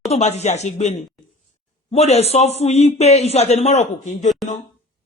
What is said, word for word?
tó bá ti ṣe àṣegbé ni mo dẹ̀ sọ fún yín pé iṣu àtẹnumọ́rọ̀ kò kí ń jóná